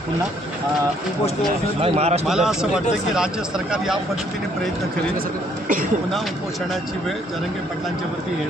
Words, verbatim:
मला असं वाटतं की राज्य सरकार या पद्धतीने प्रयत्न करेल पुन्हा उपोषणाची वेळ जरांगे पाटलांच्यावरती